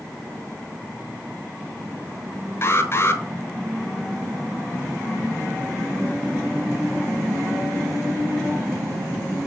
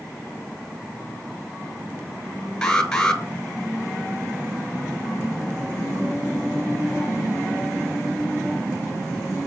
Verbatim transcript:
(no speech)